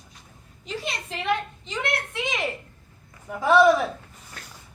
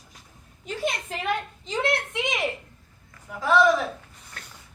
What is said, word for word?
You can't say that. You didn't see it. Step out of it.